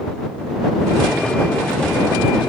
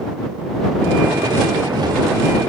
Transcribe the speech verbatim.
(no speech)